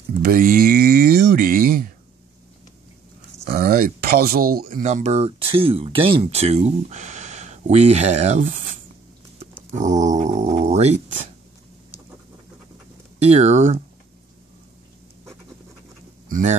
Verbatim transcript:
Beauty. All right, puzzle number two. Game two. We have right ear.